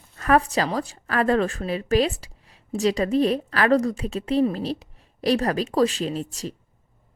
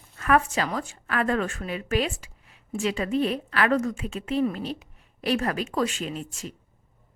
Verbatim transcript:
Half চামচ আদা রসুনের পেস্ট, যেটা দিয়ে আরও দু থেকে তিন মিনিট এইভাবেই কষিয়ে নিচ্ছি।